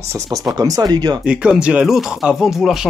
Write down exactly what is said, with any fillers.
Ça se passe pas comme ça les gars. Et comme dirait l'autre, avant de vouloir changer